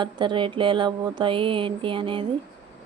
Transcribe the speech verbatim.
అత్తరు రేట్లు ఎలా పోతాయి ఏంటి అనేది